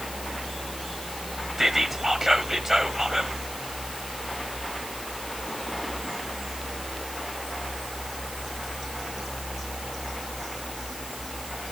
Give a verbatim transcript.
Didit Marco Vito Haram.